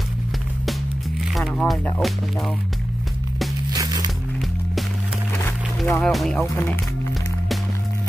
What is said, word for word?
Kind of hard to open though. You gonna help me open it?